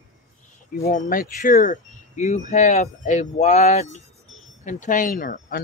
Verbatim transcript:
You want to make sure you have a wide container.